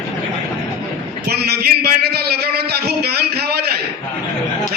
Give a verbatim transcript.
પણ નગીનભાઈ ને તો લગાવનો તો આખું ગામ ખાવા જાય.